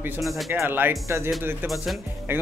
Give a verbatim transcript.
পিছনে থাকে। আর লাইটটা যেহেতু দেখতে পাচ্ছেন একদম